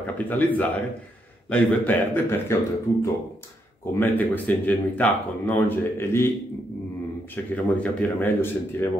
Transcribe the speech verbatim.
capitalizzare, la Juve perde perché oltretutto commette queste ingenuità con Noje e lì mh, cercheremo di capire meglio, sentiremo